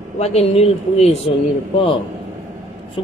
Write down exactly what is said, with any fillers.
Wage nul preso, nul pas.